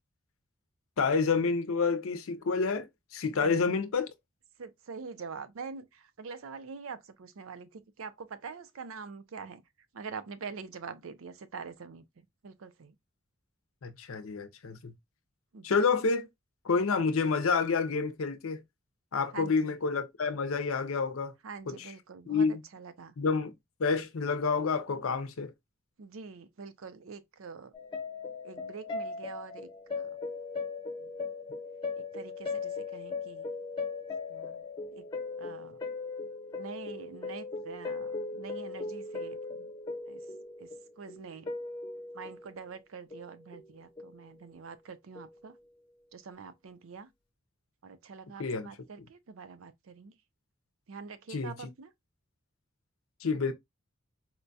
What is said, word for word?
तारे जमीन पर की सीक्वल है सितारे जमीन पर। स- सही जवाब। मैं अगला सवाल यही आपसे पूछने वाली थी कि क्या आपको पता है उसका नाम क्या है, मगर आपने पहले ही जवाब दे दिया, सितारे जमीन पे। बिल्कुल सही। अच्छा जी, अच्छा जी। जी। चलो फिर, कोई ना, मुझे मजा आ गया गेम खेल के। हाँ आपको भी जी। मेरे को लगता है मजा ही आ गया होगा। हाँ जी, कुछ बिल्कुल भी बहुत अच्छा लगा। एकदम फ्रेश लगा होगा आपको काम से। जी बिल्कुल। एक एक ब्रेक मिल गया और एक एक तरीके से जिसे कहें कि अ, एक अ, नए नए अ, नई एनर्जी से इस इस क्विज ने माइंड को डाइवर्ट कर दिया और भर दिया। तो मैं धन्यवाद करती हूँ आपका, जो समय आपने दिया, और अच्छा लगा जी, आपसे बात अच्छा जी। करके। दोबारा बात करेंगे। ध्यान जी रखिएगा आप जी। अपना। जी बिल्कुल।